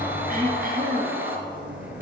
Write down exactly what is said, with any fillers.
(no speech)